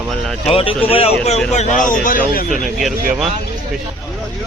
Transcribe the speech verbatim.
માલના ચૌદસો ને અગિયાર રૂપિયામાં